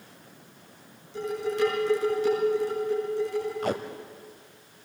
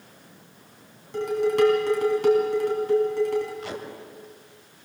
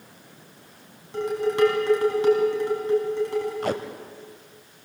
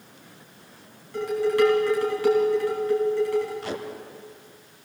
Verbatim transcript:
(no speech)